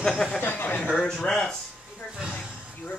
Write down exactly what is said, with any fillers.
It hurts rats.